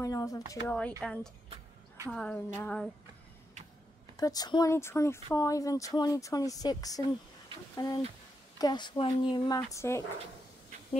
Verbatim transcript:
twentieth of July and oh no. But twenty twenty-five and twenty twenty-six and and then guess when pneumatic